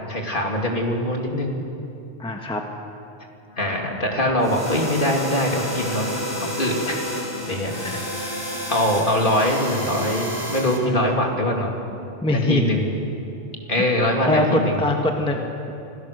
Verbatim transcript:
ไข่ขาวมันจะมีวุ้นๆนิดนึงอ่าครับอ่าแต่ถ้าเราบอกเอ้ยไม่ได้ไม่ได้เดี๋ยวกินเราเราอื่นอย่างเงี้ยเอาเอาร้อยร้อยไม่รู้มีร้อยวัตต์หรือเปล่าเนาะนาทีหนึ่งเออร้อยวัตต์นาทีหนึ่งกดหนึ่ง